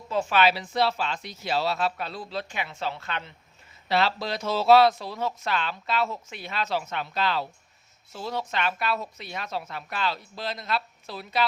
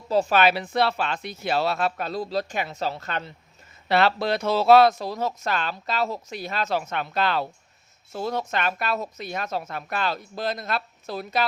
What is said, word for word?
โปรไฟล์เป็นเสื้อฝาสีเขียวครับกับรูปรถแข่งสองคันนะครับเบอร์โทรก็ศูนย์ หก สาม เก้า หก สี่ ห้า สอง สาม เก้า ศูนย์ หก สาม เก้า หก สี่ ห้า สอง สาม เก้าอีกเบอร์หนึ่งครับศูนย์ เก้า